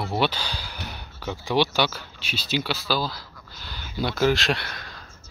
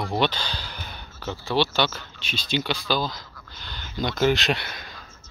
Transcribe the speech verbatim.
Вот, как-то вот так чистенько стало на крыше.